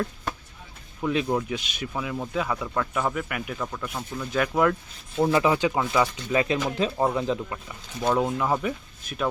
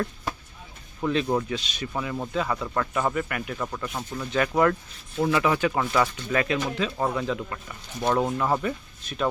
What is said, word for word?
fully gorgeous শিফনের মধ্যে হাতার পাটটা হবে, প্যান্টের কাপড়টা সম্পূর্ণ জ্যাকওয়ার্ড, ওড়নাটা হচ্ছে কন্ট্রাস্ট ব্ল্যাকের মধ্যে অর্গানজা দুপাট্টা, বড় ওড়না হবে, সেটা